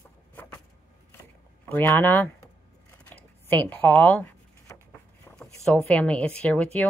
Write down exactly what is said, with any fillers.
Brianna, Saint Paul, Soul Family is here with you.